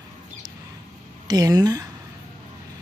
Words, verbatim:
ਤਿੰਨ